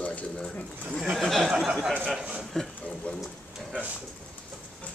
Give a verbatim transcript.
back in there. I don't blame him.